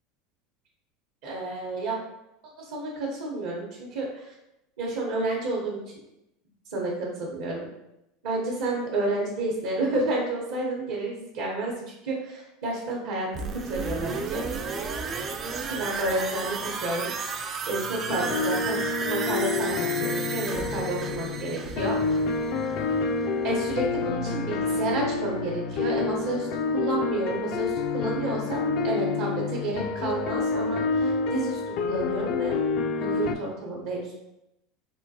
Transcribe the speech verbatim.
Eee, ya, bu konuda sana katılmıyorum. Çünkü ya, şu an öğrenci olduğum için sana katılmıyorum. Bence sen öğrenci değilsin. Eğer öğrenci olsaydın gereksiz gelmezdin. Çünkü gerçekten hayatını kurtarıyor bence. Ki ben öğretmenlik yapıyorum. Eee, çok fazla zaten makale kalması gerekiyor ve makale okumak gerekiyor. E, sürekli bunun için bilgisayar açmam gerekiyor. E, masaüstü kullanmıyorum. Masaüstü kullanıyorsam evet, tablete gerek kalmaz ama dizüstü kullanıyorum ve hani yurt ortamında henüz